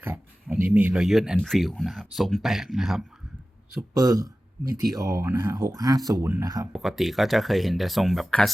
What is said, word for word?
ครับอันนี้มี Royal Enfield นะครับทรงแปลกนะครับ Super Meteor นะฮะหกห้าศูนย์นะครับปกติก็จะเคยเห็นแต่ทรงแบบคลาส